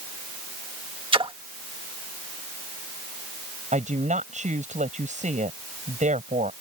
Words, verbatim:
I do not choose to let you see it, therefore